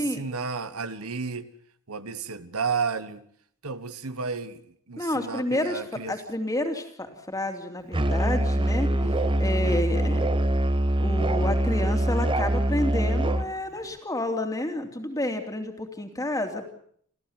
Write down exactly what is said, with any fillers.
ensinar a ler o abecedário. Então, você vai Não, as ensinar a pe- primeiras, a fra- as criança. primeiras fa- frases, na verdade, né? é, o- a criança ela acaba aprendendo é, na escola, né? Tudo bem, aprende um pouquinho em casa,